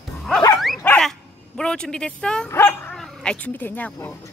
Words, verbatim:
자, 물어올 준비 됐어? 아니 준비됐냐고.